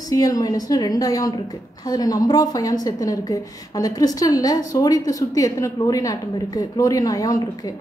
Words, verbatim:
Cl மைனஸ்னு ரெண்டு ion இருக்குது. அதில் நம்பர் ஆஃப் அயான்ஸ் எத்தனை இருக்குது, அந்த கிறிஸ்டலில் சோடியத்தை சுற்றி எத்தனை குளோரின் ஆட்டம் இருக்குது, குளோரின் அயான் இருக்குது.